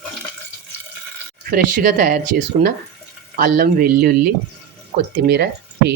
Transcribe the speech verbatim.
ఫ్రెష్గా తయారు చేసుకున్న అల్లం వెల్లుల్లి కొత్తిమీర